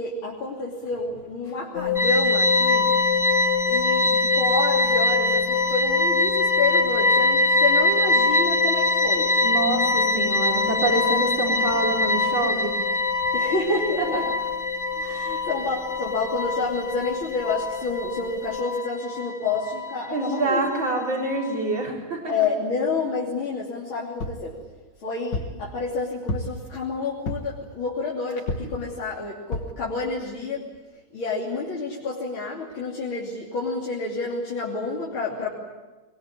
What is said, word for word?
Aconteceu um apagão aqui e ficou horas e horas e foi um desespero doido. Você não, você não imagina como é que foi. Nossa Senhora, tá parecendo São Paulo quando chove. São Paulo, São Paulo quando chove não precisa nem chover. Eu acho que se um, se um cachorro fizer um xixi no poste, acaba. Já acaba a energia. É, não, mas menina, você não sabe o que aconteceu. Foi, apareceu assim, começou a ficar uma loucura, loucura doida, porque começar, acabou a energia, e aí muita gente ficou sem água, porque não tinha energia, como não tinha energia, não tinha bomba para